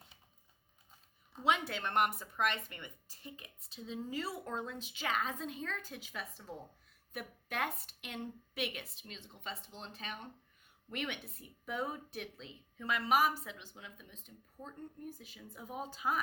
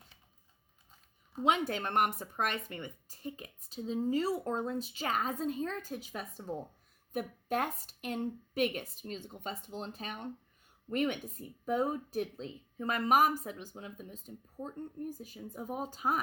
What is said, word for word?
One day, my mom surprised me with tickets to the New Orleans Jazz and Heritage Festival, the best and biggest musical festival in town. We went to see Bo Diddley, who my mom said was one of the most important musicians of all time.